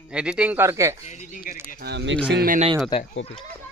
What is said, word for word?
Editing करके, editing करके, हाँ, मिक्सिंग में नहीं होता है कॉपी।